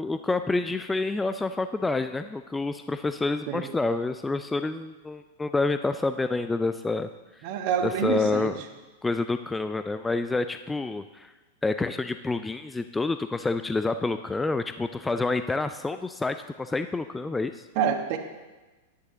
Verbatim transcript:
O que eu aprendi foi em relação à faculdade, né? O que os professores Sim. mostravam. E os professores não, não devem estar sabendo ainda dessa, É, é algo bem dessa recente. coisa do Canva, né? Mas é tipo, é questão de plugins e tudo, tu consegue utilizar pelo Canva. Tipo, tu fazer uma interação do site, tu consegue pelo Canva, é isso? Cara, tem.